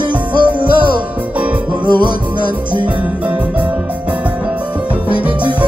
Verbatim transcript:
for love, but a one night team.